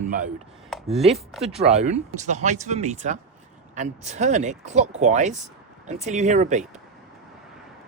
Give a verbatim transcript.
mode. Lift the drone to the height of a meter and turn it clockwise until you hear a beep.